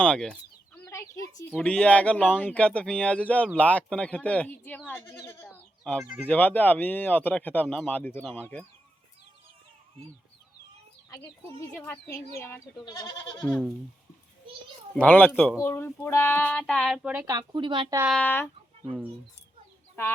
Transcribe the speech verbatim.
আমাকে পুড়িয়ে আগে লঙ্কা তো পেঁয়াজ যা লাগতো না খেতে, ভিজে ভাত দিয়ে আমি অতটা খেতাম না, মা দিত না আমাকে। আগে খুব ভিজে ভাত খেয়েছি আমার ছোটবেলা। হুম, ভালো লাগতো। করুল পোড়া, তারপরে কাঁকুড়ি বাটা। হুম।